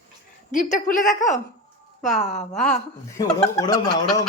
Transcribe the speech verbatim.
গিফটটা খুলে দেখো। বাবা ওরা ওরা মা ওরা